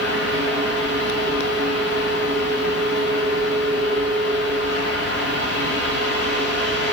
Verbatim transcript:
(no speech)